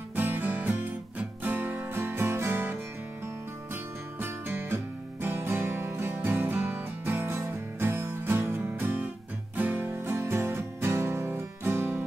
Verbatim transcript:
(no speech)